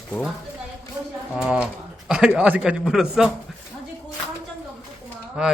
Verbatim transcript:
또. 아, 아직까지 물었어? 아직 거의 한 장도 없었구만. 아,